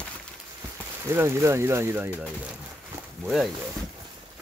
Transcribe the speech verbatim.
이런 이런 이런 이런 이런 이런 뭐야 이거.